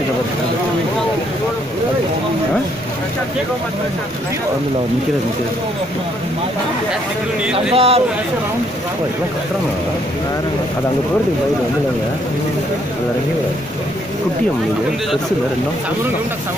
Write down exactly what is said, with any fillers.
అందులో నిక్కిలేదు నిక్కిలేదు அது அங்கே போகிறதுக்கு பயிர் வந்துலங்க அது இறங்கி குட்டியம் இது பெருசு இல்லை ரெண்டும்